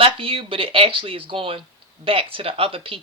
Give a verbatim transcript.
stuff you, but it actually is going back to the other people.